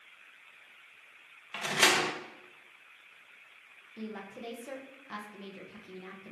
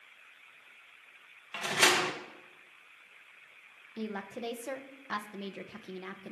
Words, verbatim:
Any luck today, sir? Asked the major, tucking a napkin